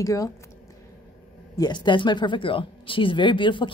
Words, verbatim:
girl. Yes, that's my perfect girl. She's very beautiful.